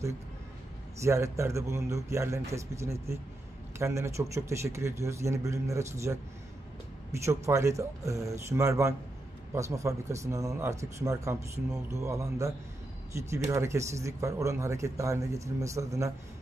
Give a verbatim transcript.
ziyaretlerde bulunduk, yerlerin tespitini ettik. Kendilerine çok çok teşekkür ediyoruz. Yeni bölümler açılacak. Birçok faaliyet e, Sümerbank basma fabrikasının artık Sümer kampüsünün olduğu alanda ciddi bir hareketsizlik var. Oranın hareketli haline getirilmesi adına